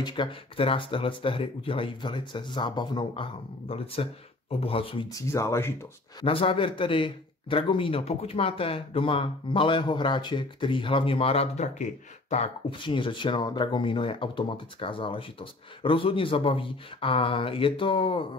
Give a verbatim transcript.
která z téhle hry udělají velice zábavnou a velice obohacující záležitost. Na závěr tedy Dragomíno, pokud máte doma malého hráče, který hlavně má rád draky, tak upřímně řečeno Dragomíno je automatická záležitost. Rozhodně zabaví a je to